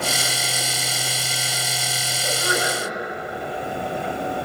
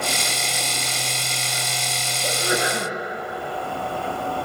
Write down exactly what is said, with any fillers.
(no speech)